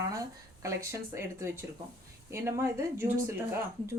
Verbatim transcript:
Collections எடுத்து வச்சிருக்கோம். என்னம்மா இது ஜூட் சில்கா?